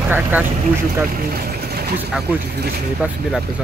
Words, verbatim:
cache toujours quatre mille, plus à cause du virus, je n'ai pas filmé la personne.